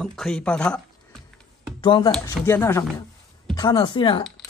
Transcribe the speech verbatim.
可以把它装在手电袋上面。它呢虽然